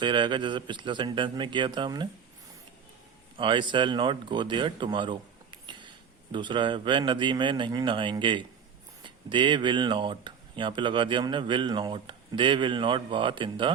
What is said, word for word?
ही रहेगा जैसे पिछले सेंटेंस में किया था हमने। आई shall not go there tomorrow. दूसरा है वह नदी में नहीं नहाएंगे। दे विल नॉट, यहाँ पे लगा दिया हमने will not. They will not bath in the